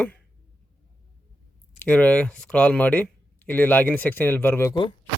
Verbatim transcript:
ಇರೋ ಸ್ಕ್ರಾಲ್ ಮಾಡಿ ಇಲ್ಲಿ ಲಾಗಿನ್ ಸೆಕ್ಷನಲ್ಲಿ ಬರಬೇಕು.